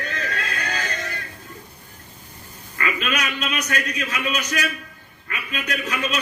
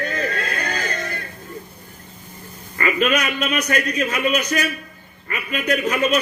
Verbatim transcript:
আপনারা আল্লামা সাঈদীকে ভালোবাসেন, আপনাদের ভালোবাসা